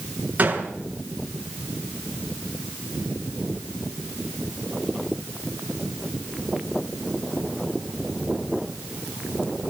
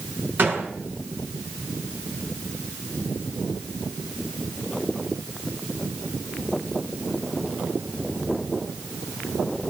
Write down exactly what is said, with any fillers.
(no speech)